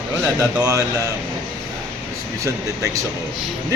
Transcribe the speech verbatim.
Wala, tatawagan lang. Minsan, text ako. Hindi